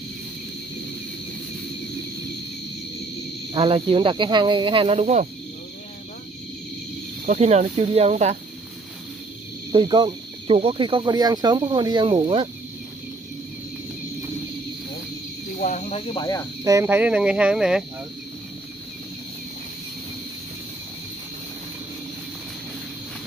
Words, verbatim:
À là chị đặt cái hang cái hang nó đúng không? Có khi nào nó chưa đi ăn không ta? Tùy con, chuột có khi có con đi ăn sớm, có con đi ăn muộn á. Đi qua không thấy cái bẫy à? Đây em thấy đây là ngay hang nè. Ừ.